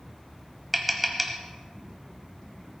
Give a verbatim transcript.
(no speech)